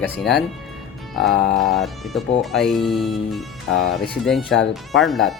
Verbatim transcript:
Pangasinan. At uh, ito po ay uh, residential farm lot